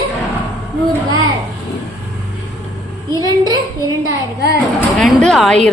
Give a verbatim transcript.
நூறுகள். இரண்டு இரண்டாயிரங்கள். இரண்டு ஆயிரம்.